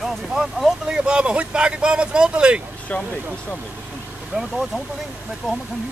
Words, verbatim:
Ja, wir fahren an Unterliegen, brauchen wir. Heute Berg brauchen wir zum Unterliegen. Das ist schon weg, das ist schon weg. Wenn wir da jetzt Unterliegen, weil da haben wir keinen